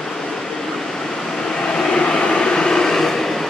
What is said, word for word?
(no speech)